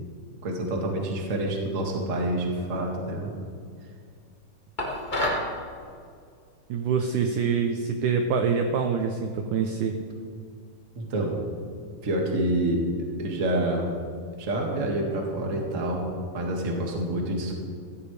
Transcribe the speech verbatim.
Coisa totalmente diferente do nosso país, de fato, né, mano? E você, você, você teria pra, iria pra onde, assim, pra conhecer? Então, pior que eu já, já viajei pra fora e tal, mas assim, eu gosto muito de